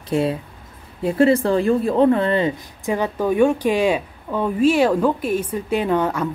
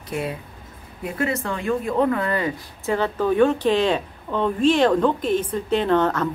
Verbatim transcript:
이렇게. 예, 그래서 여기 오늘 제가 또 이렇게 어, 위에 높게 있을 때는 안